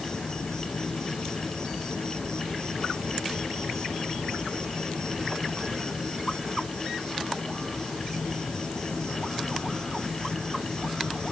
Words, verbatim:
(no speech)